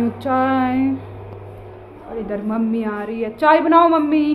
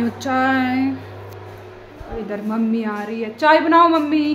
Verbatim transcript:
चाय। और इधर मम्मी आ रही है, चाय बनाओ मम्मी।